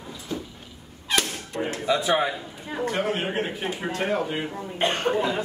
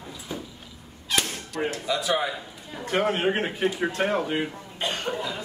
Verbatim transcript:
That's right. I'm telling you, you're gonna kick your tail, dude.